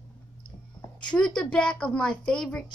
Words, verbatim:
Chewed the back of my favorite